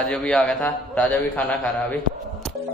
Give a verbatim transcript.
राजू भी आ गया था, राजा भी खाना खा रहा है अभी।